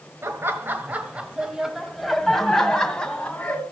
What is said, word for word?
(no speech)